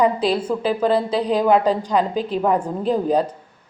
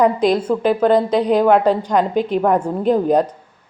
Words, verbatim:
छान तेल सुटेपर्यंत हे वाटण छानपैकी भाजून घेऊयात.